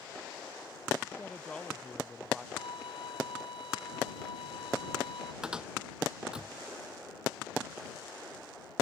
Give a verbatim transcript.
Got a dollar here, but a bucket.